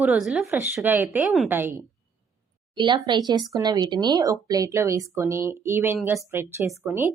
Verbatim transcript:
రోజులు ఫ్రెష్గా అయితే ఉంటాయి. ఇలా ఫ్రై చేసుకున్న వీటిని ఒక ప్లేట్లో వేసుకొని ఈవెన్గా స్ప్రెడ్ చేసుకొని